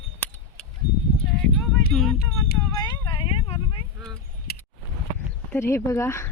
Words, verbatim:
तर हे बघा